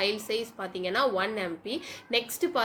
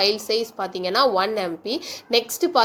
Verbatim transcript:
File size பார்த்தீங்கன்னா one MP. Next